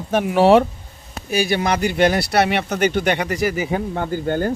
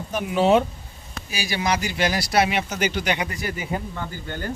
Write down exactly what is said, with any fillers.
আপনার নর এই যে মাদির ব্যালেন্সটা আমি আপনাদের একটু দেখাতে চাই। দেখেন মাদির ব্যালেন্স